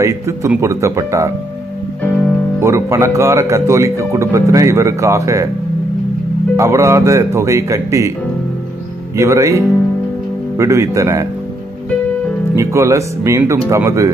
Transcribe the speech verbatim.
வைத்து துன்புறுத்தப்பட்டார். ஒரு பணக்கார கத்தோலிக்க குடும்பத்தினர் இவருக்காக அபராத தொகை கட்டி இவரை விடுவித்தனர். நிக்கோலஸ் மீண்டும் தமது